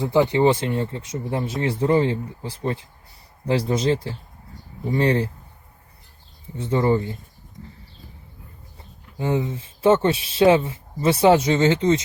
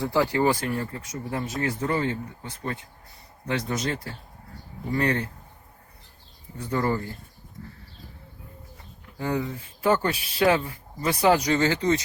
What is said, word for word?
В результаті осінню, якщо будемо живі, здорові, Господь дасть дожити у мирі і в здоров'ї. Також ще висаджую вегетуючі